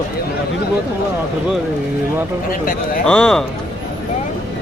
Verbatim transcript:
మాట్లాడుకుంటా